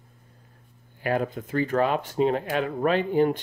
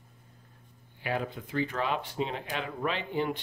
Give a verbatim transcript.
Add up to three drops, and you're going to add it right into